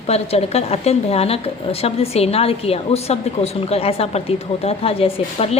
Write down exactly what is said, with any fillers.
पर चढ़कर अत्यंत भयानक शब्द से नाद किया। उस शब्द को सुनकर ऐसा प्रतीत होता था जैसे प्रलय